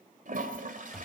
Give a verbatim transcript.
(no speech)